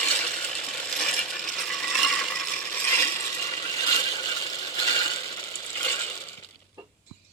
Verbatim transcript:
(no speech)